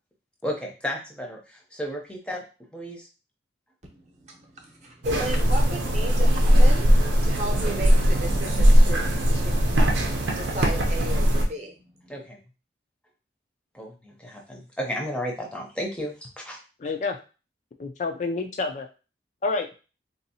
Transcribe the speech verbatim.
Okay, that's better. So repeat that, Louise. Like, what would need to happen to help you make the decision to, to decide A over B? Okay. What would need to happen? Okay, I'm going to write that down. Thank you. There you go. We're helping each other. All right.